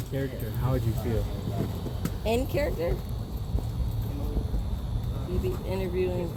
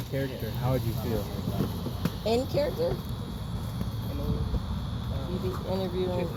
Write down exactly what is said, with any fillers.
character, how would you feel? In character? You'd be interviewing